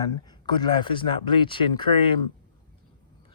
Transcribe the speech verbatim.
Good life is not bleaching cream.